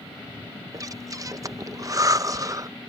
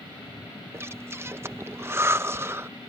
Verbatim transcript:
(no speech)